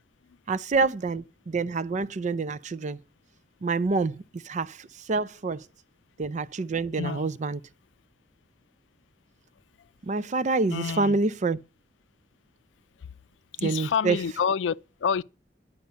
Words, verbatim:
herself than then her grandchildren, then her children. My mom is herself first, then her children, then her Yeah. husband. My father is his Mm. family first, then His family, himself. all your all